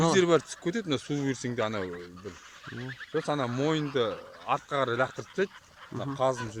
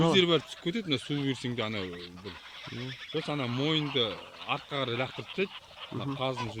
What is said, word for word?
Өздері барып түсіп кетеді, су берсең де ана бір. Сосын ана мойынды артқа қарай лақтырып тастайды. Қазын